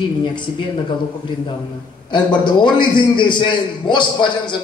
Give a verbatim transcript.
меня к себе на Галоку Вриндавана. And but the only thing they say in most bhajans and